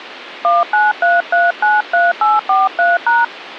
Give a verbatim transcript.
(no speech)